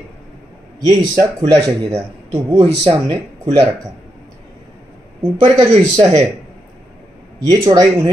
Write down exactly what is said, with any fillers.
ये हिस्सा खुला चाहिए था, तो वो हिस्सा हमने खुला रखा। ऊपर का जो हिस्सा है ये चौड़ाई उन्हें